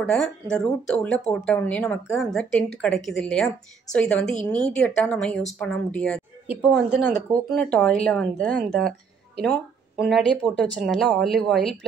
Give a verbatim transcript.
இந்த ரூட் உள்ளே போட்ட உடனே நமக்கு அந்த டென்ட் கிடைக்குது இல்லையா. ஸோ இதை வந்து இம்மீடியட்டாக நம்ம யூஸ் பண்ண முடியாது. இப்போ வந்து நான் அந்த கோகோனட் ஆயிலை வந்து அந்த யூனோ முன்னாடியே போட்டு வச்சிருந்தால ஆலிவ் ஆயில்